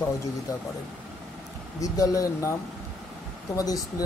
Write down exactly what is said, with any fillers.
সহযোগিতা করেন। বিদ্যালয়ের নাম তোমাদের স্কুলের